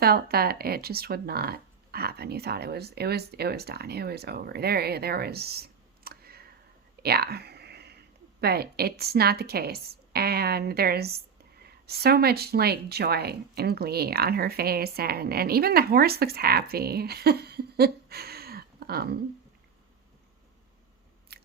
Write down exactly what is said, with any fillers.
felt that it just would not happen. You thought it was, it was, it was done. It was over. There, there was, yeah, but it's not the case. And there's so much like joy and glee on her face, and, and even the horse looks happy. um,